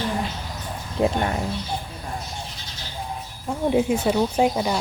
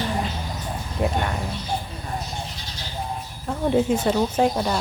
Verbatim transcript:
เก็ดหลายเอ้าเดี๋ยวสิสรุปใส่กระดาษ